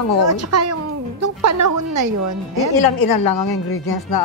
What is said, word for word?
At saka yung, yung panahon na yun. Ilan-ilan lang ang ingredients na